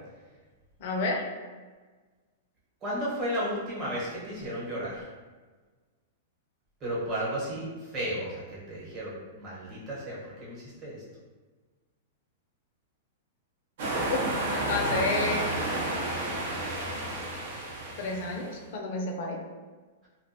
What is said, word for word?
A ver. ¿Cuándo fue la última vez que te hicieron llorar? Pero por algo así feo, o sea, que te dijeron, maldita sea, ¿por qué me hiciste esto? Hace tres años, cuando me separé.